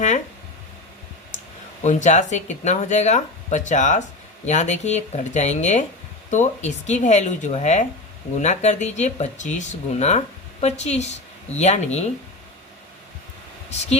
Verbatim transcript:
हैं उनचास से कितना हो जाएगा पचास। यहाँ देखिए कट जाएंगे तो इसकी वैल्यू जो है गुना कर दीजिए पच्चीस गुना पच्चीस, यानी इसकी